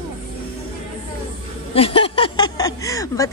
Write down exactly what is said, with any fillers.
But